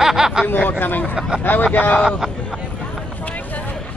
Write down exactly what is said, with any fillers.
A few more coming. There we go.